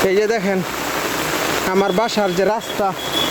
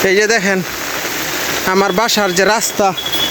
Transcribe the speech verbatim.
এই যে দেখেন আমার বাসার যে রাস্তা,